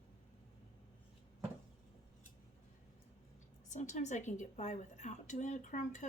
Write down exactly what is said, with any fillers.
Sometimes I can get by without doing a crumb coat.